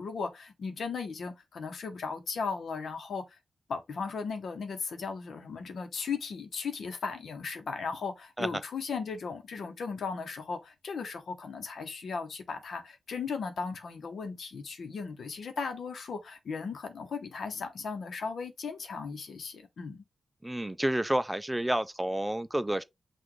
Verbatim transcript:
如果你真的已经可能睡不着觉了，然后保比方说那个那个词叫做什么这个躯体躯体反应是吧？然后有出现这种这种症状的时候，这个时候可能才需要去把它真正的当成一个问题去应对。其实大多数人可能会比他想象的稍微坚强一些些，嗯。嗯，就是说还是要从各个